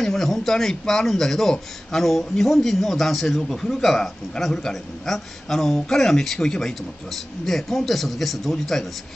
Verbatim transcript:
にもね、本当はね、いっぱいあるんだけど、あの、日本人の男性で僕、古川君かな、古川玲君かな。あの、彼がメキシコ行けばいいと思ってます。で、コンテストとゲスト同時大会です。